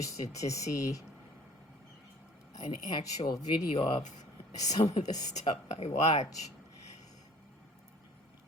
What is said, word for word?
to see an actual video of some of the stuff I watch.